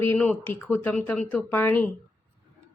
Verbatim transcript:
રીનું તીખું તમતમતું પાણી